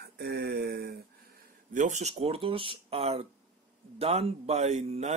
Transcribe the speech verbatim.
Uh, the officers' quarters are done by